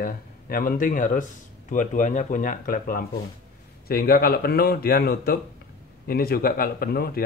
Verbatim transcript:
Ya, yang penting harus dua-duanya punya klep pelampung. Sehingga kalau penuh dia nutup, ini juga kalau penuh dia